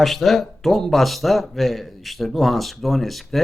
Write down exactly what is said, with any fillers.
Başta Donbas'ta ve işte Luhansk, Donetsk'te